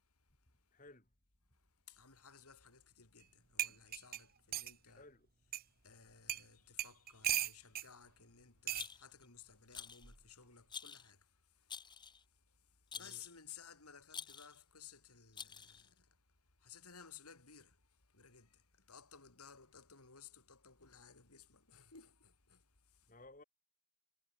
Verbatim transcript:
حلو. عامل حافز بقى في حاجات كتير جدا، هو اللي هيساعدك في ان انت حلو آه تفكر، هيشجعك ان انت في حياتك المستقبليه عموما، في شغلك، في كل حاجه. بس من ساعه ما دخلت بقى في قصه ال حسيت انها مسؤوليه كبيره كبيره جدا، تقطم الظهر وتقطم الوسط وتقطم كل حاجه في جسمك.